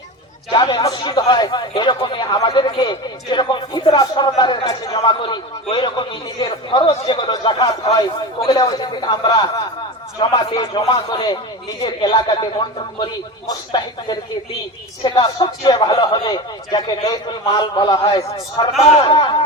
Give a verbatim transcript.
যাবে মসজিদ হয় এরকমই আমাদেরকে যেরকম ফিতরা সরকারের কাছে জমা করি ওই রকমই নিজের খরচ যেগুলো যাকাত হয় ওগুলো আমরা জমাতে জমা করে নিজের এলাকাতে বন্টন করি, মুস্তাহিদদেরকে দিই, সেটা সবচেয়ে ভালো হবে, যাকে বাইতুল মাল বলা হয়। সরকার